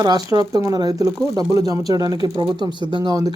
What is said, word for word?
రాష్ట్ర వ్యాప్తంగా ఉన్న రైతులకు డబ్బులు జమ చేయడానికి ప్రభుత్వం సిద్ధంగా ఉంది.